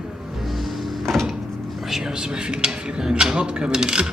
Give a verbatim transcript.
Weźmiemy sobie chwilkę, chwilkę na grzechotkę, będzie szybko.